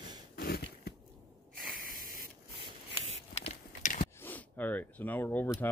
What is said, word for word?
All right, so now we're over top